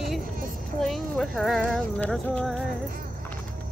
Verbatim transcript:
Just playing with her little toys.